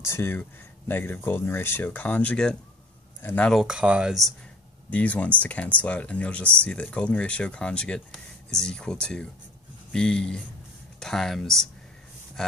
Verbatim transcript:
to negative golden ratio conjugate, and that'll cause these ones to cancel out, and you'll just see that golden ratio conjugate is equal to B times